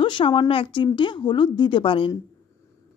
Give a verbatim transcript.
সামান্য এক চিমটে হলুদ দিতে পারেন।